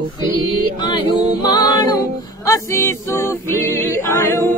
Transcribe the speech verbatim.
सूफी आयूं माण्हू असीं सूफी आयूं।